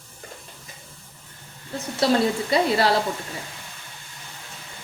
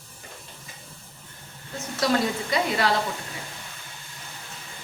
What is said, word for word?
சுத்தம் பண்ணி வச்சுருக்க இறாலை போட்டுக்கிறேன்.